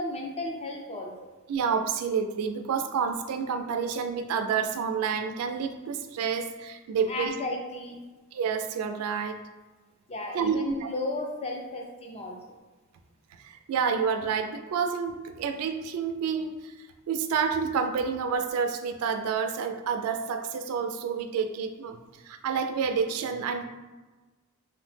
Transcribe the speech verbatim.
mental health also. Yeah, absolutely. Because constant comparison with others online can lead to stress, depression. Anxiety, Yes, you're right. yeah, even low self-esteem also. Yeah, you are right. Because in everything we we started comparing ourselves with others and other success also we take it. I like the addiction and